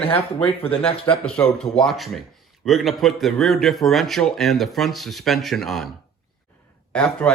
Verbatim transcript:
have to wait for the next episode to watch me. We're going to put the rear differential and the front suspension on. After I